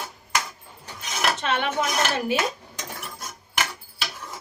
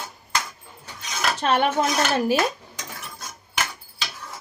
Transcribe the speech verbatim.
చాలా బాగుంటుందండి.